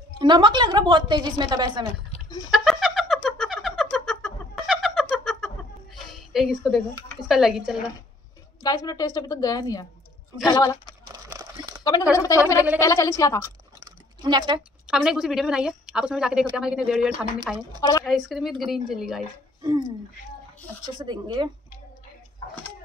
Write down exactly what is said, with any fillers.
नमक लग रहा बहुत तेज इसमें तब ऐसे में। एक इसको देखो, इसका लगी चल रहा। गाइस मेरा टेस्ट अभी तक गया नहीं है पहला वाला। कमेंट करके बताइए मेरा पहला चैलेंज क्या था। नेक्स्ट है हमने एक दूसरी वीडियो बनाई है, आप उसमें जाके देख सकते हैं हमारे कितने वेयर वेयर खाने में खाए हैं। और ice cream with green chilli guys अच्छे से देंगे।